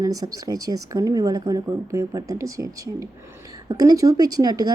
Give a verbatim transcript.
Channel subscribe చేసుకొని మీ వాళ్ళకి ఉపయోగపడుతుంటే share చేయండి. ఓకేనా, చూపించినట్టుగా